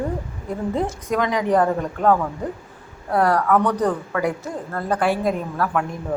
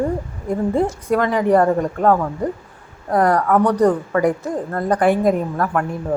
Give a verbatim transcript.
இருந்து சிவனடியார்களுக்கெல்லாம் வந்து அமுது படைத்து நல்ல கைங்கரியம்லாம் பண்ணிட்டு